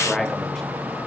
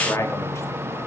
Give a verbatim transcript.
drag on the